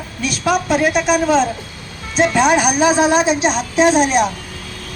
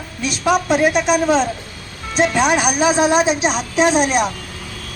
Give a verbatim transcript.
निष्पाप पर्यटकांवर जे भ्याड हल्ला झाला, त्यांच्या हत्या झाल्या,